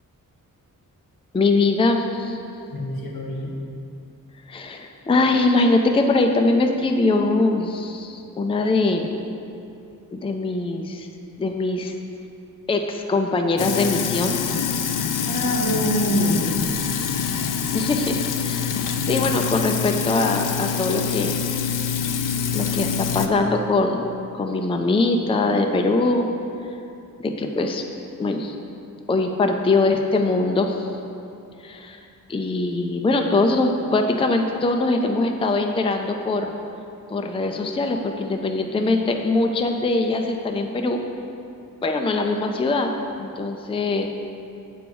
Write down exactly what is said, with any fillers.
Mi vida. Ay, imagínate que por ahí también me escribió una de, de mis, de mis ex compañeras de misión. Sí, bueno, con respecto a, a todo lo que, lo que está pasando con, con mi mamita de Perú, de que pues, bueno, hoy partió de este mundo. Y bueno, todos nos- prácticamente todos nos hemos estado enterando por, por redes sociales, porque independientemente muchas de ellas están en Perú, pero no en la misma ciudad. Entonces,